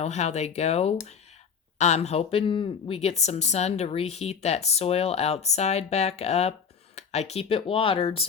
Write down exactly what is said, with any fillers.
how they go. I'm hoping we get some sun to reheat that soil outside back up. I keep it watered, so